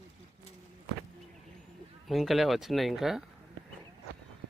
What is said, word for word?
ఇంకా లేవా చిన్న ఇంకా